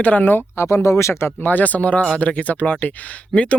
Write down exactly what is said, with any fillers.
मित्रांनो आपण बघू शकतात माझ्या समोर हा अद्रकीचा प्लॉट आहे. मी तुम